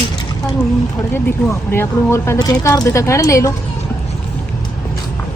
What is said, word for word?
ਪਰ ਹੁਣ ਥੋੜਾ ਜਿਹਾ ਦਿਖੂ ਆਪਣੇ ਆਪ ਨੂੰ ਹੋਰ ਪੈਂਦਾ, ਚਾਹੇ ਘਰ ਦੇ ਤਾਂ ਕਹਿਣ ਲੈ ਲਓ।